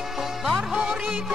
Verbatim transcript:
Waar hoor ik